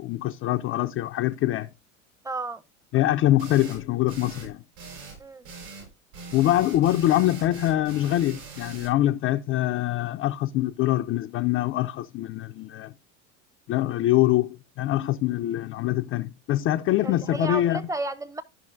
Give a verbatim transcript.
ومكسرات وقراصية وحاجات كده يعني. اه هي أكلة مختلفة مش موجودة في مصر يعني. مم. وبعد وبرضه العملة بتاعتها مش غالية، يعني العملة بتاعتها أرخص من الدولار بالنسبة لنا، وأرخص من ال لا اليورو، يعني أرخص من ال- العملات التانية، بس هتكلفنا طب وهي السفرية. عملتها يعني الم...